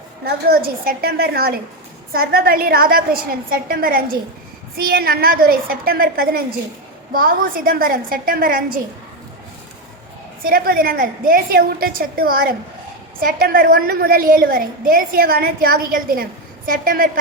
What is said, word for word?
Nowroji September நாலு, Sarvepalli Radhakrishnan September அஞ்சு, C N Annadurai September பதினஞ்சு, வாவு சிதம்பரம் செப்டம்பர் அஞ்சு. சிறப்பு தினங்கள்: தேசிய ஊட்டச்சத்து வாரம் செப்டம்பர் ஒன்று முதல் ஏழு வரை. தேசிய வன தியாகிகள் தினம் செப்டம்பர்